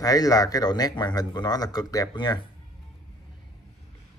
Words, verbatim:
Thấy là cái độ nét màn hình của nó là cực đẹp luôn nha.